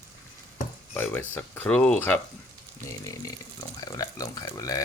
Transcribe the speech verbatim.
ปล่อยไว้สักครู่ครับนี่นี่นี่ลงไข่ไว้แล้วลงไข่ไว้แล้ว